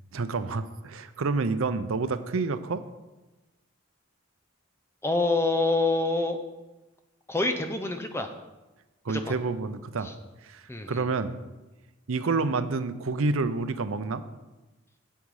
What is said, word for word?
잠깐만. 그러면 이건 너보다 크기가 커? 어, 거의 대부분은 클 거야. 거의 무조건. 대부분 크다. 음, 음. 그러면 이걸로 만든 고기를 우리가 먹나?